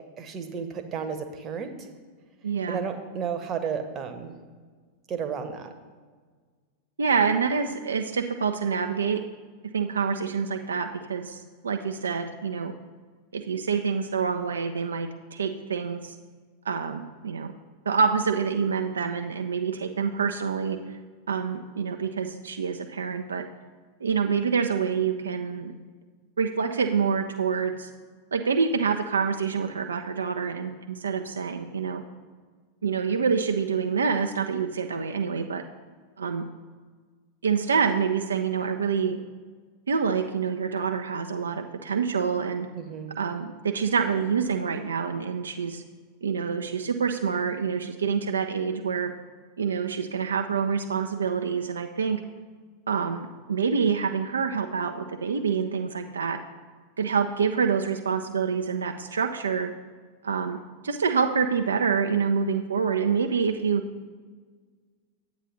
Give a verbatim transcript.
she's being put down as a parent. Yeah. And I don't know how to um, get around that. Yeah, and that is it's difficult to navigate, I think, conversations like that because, like you said, you know, if you say things the wrong way, they might take things, um, you know, the opposite way that you meant them and, and maybe take them personally, um, you know, because she is a parent. But, you know, maybe there's a way you can reflect it more towards, like, maybe you can have the conversation with her about her daughter and instead of saying, you know, you know, you really should be doing this, not that you would say it that way anyway, but um, instead maybe saying, you know, I really feel like, you know, your daughter has a lot of potential and Hmm. um, that she's not really using right now. And, and she's, you know, she's super smart. You know, she's getting to that age where, you know, she's going to have her own responsibilities. And I think um, maybe having her help out with the baby and things like that could help give her those responsibilities and that structure um, just to help her be better, you know, moving forward. And maybe if you